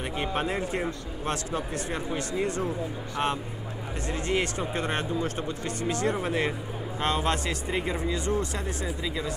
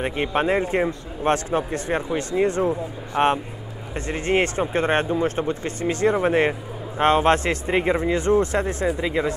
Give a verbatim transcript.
Такие панельки, у вас кнопки сверху и снизу, а посередине есть кнопки, которые, я думаю, что будут кастомизированы. А у вас есть триггер внизу, с этой стороны триггер